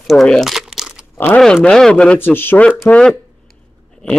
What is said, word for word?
for you. I don't know, but it's a short print.